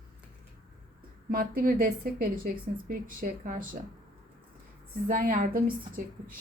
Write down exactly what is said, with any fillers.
Maddi bir destek vereceksiniz bir kişiye karşı. Sizden yardım isteyecek bu kişi.